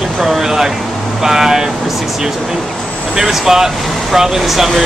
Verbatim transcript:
For like five or six years, I think. My favorite spot, probably in the summer,